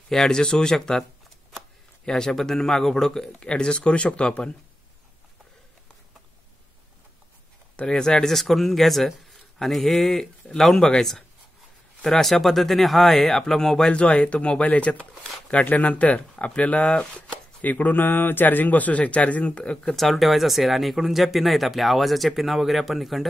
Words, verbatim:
हे ऍडजस्ट होऊ शकतात. हे अशा पद्धतीने मागं पुढं ऍडजस्ट करू शकतो आपण. तर याचं ऍडजस्ट करून घ्यायचं आणि हे लावून बघायचं. तर अशा पद्धतीने हा आहे आपला मोबाईल जो आहे तो मोबाईल याच्यात गाठल्यानंतर आपल्याला इकडून चार्जिंग बसू शकते. चार्जिंग चालू ठेवायचं असेल आणि इकडून ज्या पिना आहेत आपल्या आवाजाच्या पिना वगैरे आपण इकडं